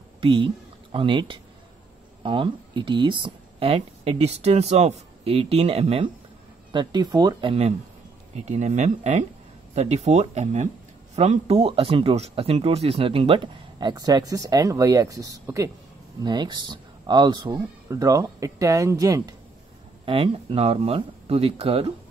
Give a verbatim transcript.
P on it. On it is at a distance of eighteen millimeters, thirty-four millimeters, eighteen millimeters and thirty-four millimeters from two asymptotes. Asymptotes is nothing but x-axis and y-axis. Okay. Next, also draw a tangent and normal to the curve